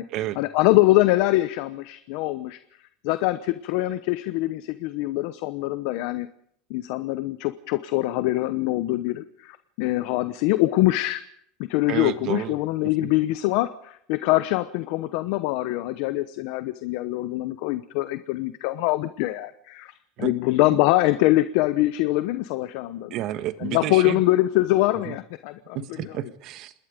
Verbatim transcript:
Evet. Hani Anadolu'da neler yaşanmış, ne olmuş? Zaten Troya'nın keşfi bile bin sekiz yüzlü yılların sonlarında, yani insanların çok çok sonra haberinin olduğu bir e, hadiseyi okumuş, mitoloji evet, okumuş doğru. ve bununla ilgili bilgisi var ve karşı hattın komutanına bağırıyor. Hacı Alessi neredesin, gel ordunlarını koy, Hector'un intikamını aldık diyor yani. Yani bundan daha entelektüel bir şey olabilir mi savaş anında? Yani, yani Napolyon'un şey... böyle bir sözü var mı yani? yani